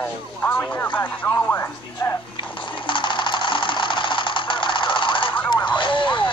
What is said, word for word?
Army care package on the way.